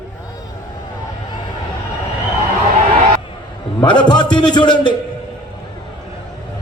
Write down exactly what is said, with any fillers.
మన పార్టీని చూడండి,